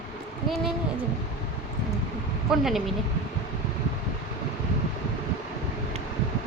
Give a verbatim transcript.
নে নে নে কোনটা নিবি নে